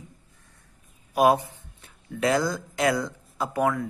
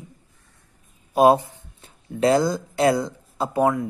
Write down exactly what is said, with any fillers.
of del L upon